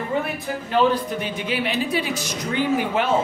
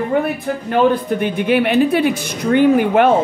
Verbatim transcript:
really took notice to the, the game, and it did extremely well.